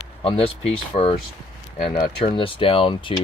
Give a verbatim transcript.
on this piece first and uh, turn this down to